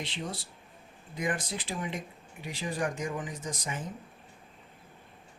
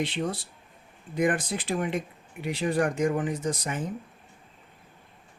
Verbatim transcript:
ratios. There are six trigonometric ratios are there. One is the sine,